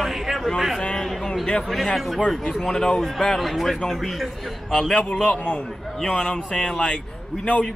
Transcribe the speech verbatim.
You know what I'm saying? You're gonna definitely have to work. It's one of those battles where it's gonna be a level up moment. You know what I'm saying? Like, we know you